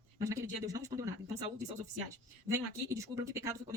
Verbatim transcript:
Mas naquele dia Deus não respondeu nada. Então Saul disse aos oficiais: venham aqui e descubram que pecado foi cometido.